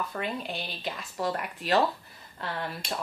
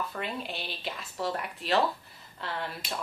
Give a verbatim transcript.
offering a gas blowback deal um, to